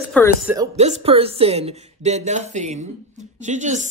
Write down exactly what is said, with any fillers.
This person, this person did nothing. She just